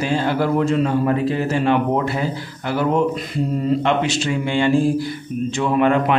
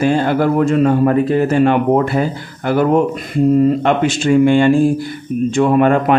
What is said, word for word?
हैं, अगर वो जो ना हमारी क्या कहते हैं ना बोट है, अगर वो अप स्ट्रीम में यानी जो हमारा पानी